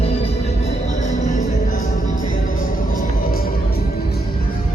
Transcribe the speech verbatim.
(no speech)